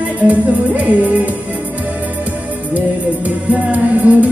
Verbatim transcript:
every day.